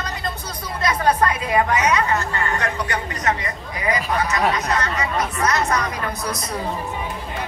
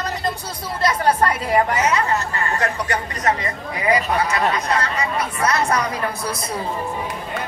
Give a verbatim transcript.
Minum susu udah selesai deh ya Pak ya. Bukan pegang pisang ya. Eh, pisang, pisang sama minum susu.